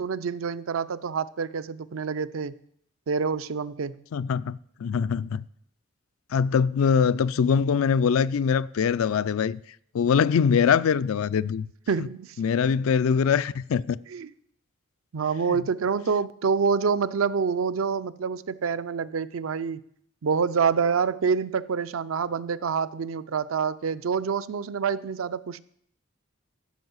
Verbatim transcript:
तूने gym join करा था तो हाथ पैर कैसे दुखने लगे थे तेरे और शिवम के? हाँ, तब तब शुभम को मैंने बोला कि मेरा पैर दबा दे भाई। वो बोला कि मेरा पैर दबा दे तू। मेरा भी पैर दुख रहा है। हाँ मैं वही तो कह रहा हूँ। तो तो वो जो मतलब वो जो मतलब उसके पैर में लग गई थी भाई, बहुत ज्यादा यार। कई दिन तक परेशान रहा, बंदे का हाथ भी नहीं उठ रहा था कि जो जोश में उसने भाई इतनी ज्यादा पुश